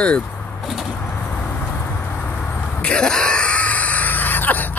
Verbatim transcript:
Herb.